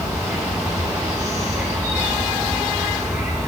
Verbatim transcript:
(no speech)